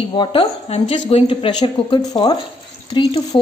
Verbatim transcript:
water. I'm just going to pressure cook it for three to four